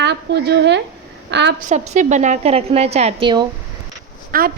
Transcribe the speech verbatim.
आपको जो है आप सबसे बना कर रखना चाहते हो। आप